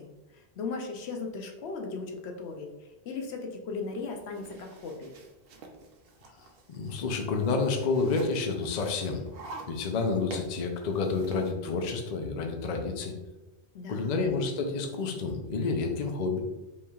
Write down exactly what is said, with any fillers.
Думаешь, исчезнут из школы, где учат готовить? Или все-таки кулинария останется как хобби? Ну, слушай, кулинарные школы вряд ли исчезнут совсем. Ведь всегда найдутся те, кто готовит ради творчества и ради традиций. Да. Кулинария может стать искусством или редким хобби.